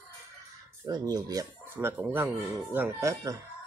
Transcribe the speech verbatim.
rất là nhiều việc mà cũng gần gần Tết rồi.